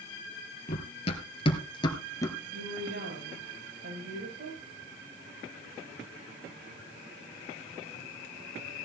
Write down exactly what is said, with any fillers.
You were young and beautiful?